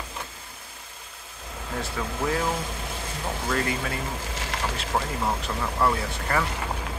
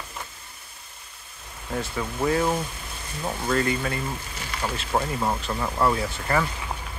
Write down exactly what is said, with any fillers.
There's the wheel. Not really many, can't really spot any marks on that. Oh yes I can.